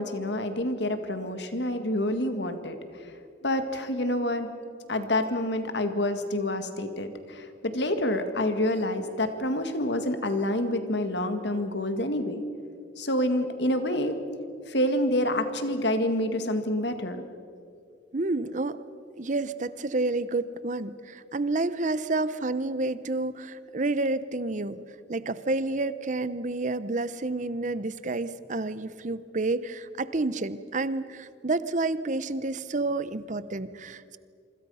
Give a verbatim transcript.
You know, I didn't get a promotion I really wanted. But you know what? At that moment, I was devastated. But later, I realized that promotion wasn't aligned with my long term goals anyway. So, in, in a way, failing there actually guided me to something better. Hmm. Oh, yes, that's a really good one. And life has a funny way to redirecting you. Like a failure can be a blessing in a disguise uh, if you pay attention. And that's why patience is so important.